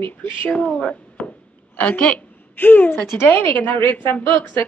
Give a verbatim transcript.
be for sure. Okay, so today we're gonna read some books.